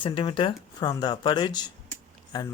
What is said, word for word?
centimeter from the upper edge